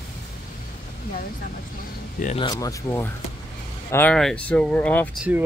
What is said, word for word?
No, there's not much more. Yeah, not much more. All right, so we're off to